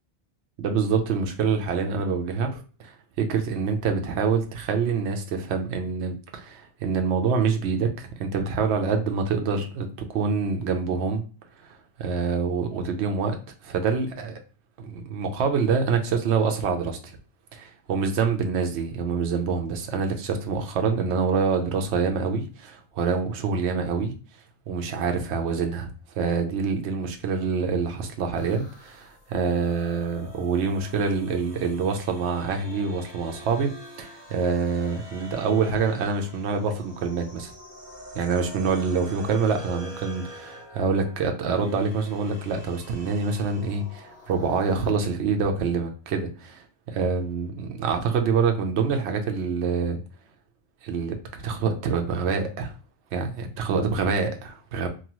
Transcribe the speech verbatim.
ده بالظبط المشكلة اللي حاليا أنا بواجهها. فكرة إن أنت بتحاول تخلي الناس تفهم إن إن الموضوع مش بإيدك. أنت بتحاول على قد ما تقدر تكون جنبهم، آه، و- وتديهم وقت. فده ال- مقابل ده أنا اكتشفت إن أنا بأثر على دراستي. هو مش ذنب الناس دي، هم مش ذنبهم، بس أنا اللي اكتشفت مؤخرا إن أنا ورايا دراسة ياما قوي، ورايا شغل ياما قوي، ومش عارف أوازنها. فدي ال- دي المشكلة اللي اللي حاصلة حاليا. آه ودي المشكلة ال- ال- اللي واصلة مع أهلي وواصلة مع أصحابي. آه إن أنت أول حاجة، أنا مش من النوع اللي برفض مكالمات مثلا. يعني أنا مش من النوع اللي لو في مكالمة لأ، أنا ممكن أقول لك أت- أرد عليك مثلا، أقول لك لأ طب استناني مثلا إيه رباعية أخلص اللي في إيدي ده وأكلمك كده. آم، أعتقد دي برضك من ضمن الحاجات اللي, اللي بتاخد وقت بغباء. يعني بتاخد وقت بغباء بغباء.